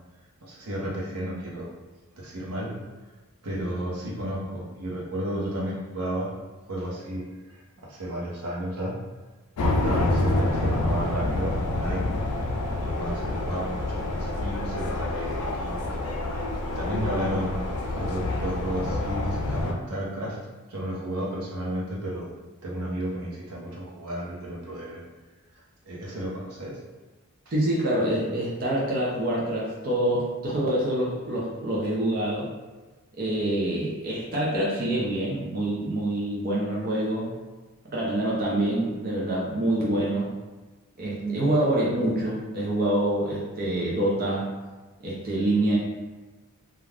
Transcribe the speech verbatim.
no sé si R P G, no quiero decir mal, pero sí conozco y recuerdo, yo también jugaba juegos así hace varios años ya. Una versión que se llamaba Rápido Online, recuerdo que se jugaba mucho con los amigos, y también me hablaron otro tipo de juegos así, que se llama StarCraft. Yo no lo he jugado personalmente, pero tengo un amigo que me insiste mucho en jugar el otro D N. ¿Ese lo conoces? Sí, sí, claro, eh, StarCraft, Warcraft, todo, todo eso los lo, lo he jugado. Eh, StarCraft sigue bien, muy, muy bueno el juego. Ratonero también, de verdad, muy bueno. Este, he jugado varios mucho, he jugado este, Dota, este, línea